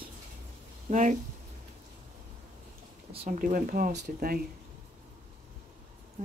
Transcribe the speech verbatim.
No. Somebody went past, did they?